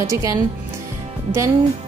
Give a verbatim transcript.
and then